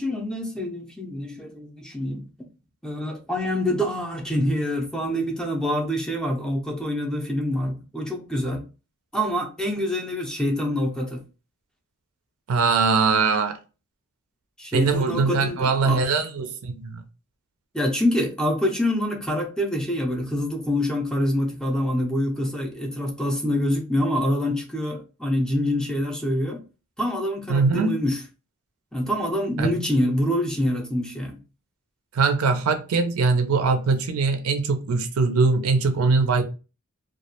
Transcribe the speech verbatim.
Cino'nun en sevdiğim filmini şöyle bir düşüneyim. Ee, I am the dark in here falan diye bir tane bağırdığı şey vardı. Avukat oynadığı film vardı. O çok güzel. Ama en güzelinde bir Şeytanın Avukatı. Aa, beni Şeytanın vurdun Avukatı. kanka vallahi helal olsun ya. Ya çünkü Al Pacino'nun hani karakteri de şey ya, böyle hızlı konuşan karizmatik adam, hani boyu kısa, etrafta aslında gözükmüyor ama aradan çıkıyor, hani cin cin şeyler söylüyor. Tam adamın Hı karakterine hı. uymuş. Yani tam adam bunun Ya, için, bu rol için yaratılmış yani. kanka hak et yani bu Al Pacino'ya en çok uyuşturduğum, en çok onun vibe